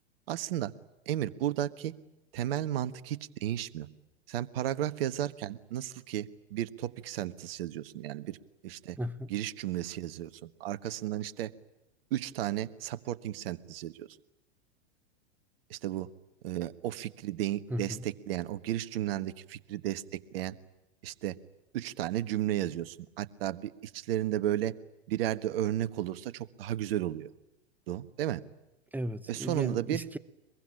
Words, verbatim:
Aslında Emir, buradaki temel mantık hiç değişmiyor. Sen paragraf yazarken nasıl ki bir topic sentence yazıyorsun, yani bir işte Hı hı. giriş cümlesi yazıyorsun. Arkasından işte üç tane supporting sentence yazıyorsun. İşte bu e, o fikri Hı de- hı. destekleyen, o giriş cümlendeki fikri destekleyen işte üç tane cümle yazıyorsun. Hatta bir içlerinde böyle birer de örnek olursa çok daha güzel oluyor. Değil mi? Evet. E sonunda Yani da bir, iske